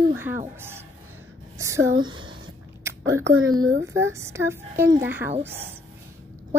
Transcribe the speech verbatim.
new house. So we're gonna move the stuff in the house.